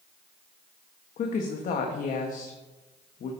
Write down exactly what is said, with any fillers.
Quick as the thought, he asked, "What